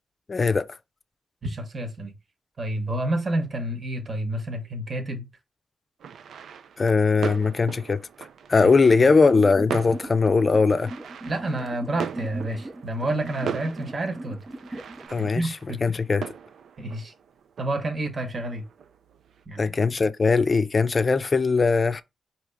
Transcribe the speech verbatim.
ايه لا. مش شخصية إسلامية. طيب هو مثلا كان إيه؟ طيب مثلا كان كاتب؟ آه ما كانش كاتب. اقول الاجابه ولا انت هتقعد تخمن اقول اه ولا لا؟ لا أنا براحتي يا باشا، لما أقول لك أنا تعبت مش عارف تقول. آه ماشي، ما كانش كاتب. ماشي. طب هو كان إيه؟ طيب شغال إيه؟ آه يعني. كان شغال ايه، كان شغال في